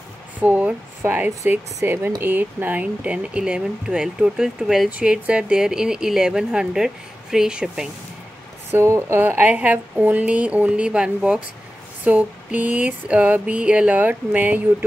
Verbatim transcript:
four, five, six, seven, eight, nine, ten, eleven, twelve. Total twelve shades are there in eleven hundred, free shipping. So uh, I have only only one box. So please uh, be alert. मैं YouTube